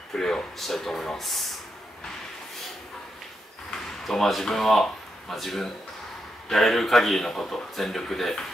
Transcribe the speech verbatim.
プレーをしたいと思います。とまあ自分は、まあ、自分やれる限りのこと全力で